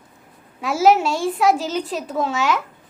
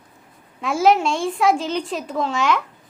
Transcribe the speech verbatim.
நல்லா நைஸாக ஜெல்லி சேர்த்துக்கோங்க.